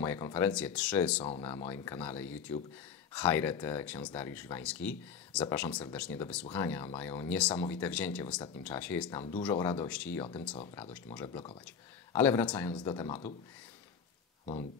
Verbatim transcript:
Moje konferencje trzy są na moim kanale YouTube Hajret ksiądz Dariusz Iwański. Zapraszam serdecznie do wysłuchania. Mają niesamowite wzięcie w ostatnim czasie. Jest tam dużo o radości i o tym, co radość może blokować. Ale wracając do tematu,